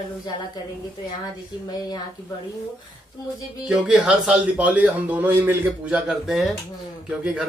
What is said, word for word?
उजाला करेंगे। तो यहाँ देखिए मैं यहाँ की बड़ी हूँ तो मुझे भी, क्योंकि हर साल दीपावली हम दोनों ही मिलके पूजा करते हैं, क्योंकि घर